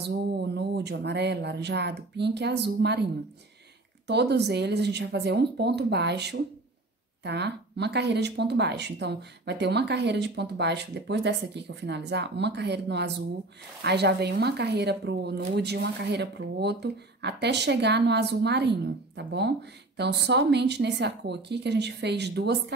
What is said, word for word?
azul nude, amarelo, laranjado, pink e azul marinho. Todos eles a gente vai fazer um ponto baixo, tá? Uma carreira de ponto baixo. Então, vai ter uma carreira de ponto baixo, depois dessa aqui que eu finalizar, uma carreira no azul, aí já vem uma carreira pro nude, uma carreira pro outro, até chegar no azul marinho, tá bom? Então, somente nesse arco aqui que a gente fez duas